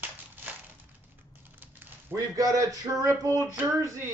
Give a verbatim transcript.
We've got a triple jersey